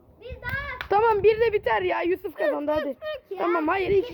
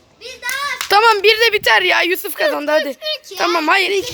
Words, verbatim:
Tamam bir de biter ya. Yusuf kazandı hadi. Tamam hayır.